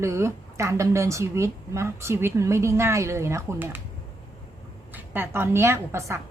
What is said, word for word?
หรือการดำเนินชีวิตนะชีวิตมันไม่ได้ง่ายเลยนะคุณเนี่ยแต่ตอนนี้อุปสรรค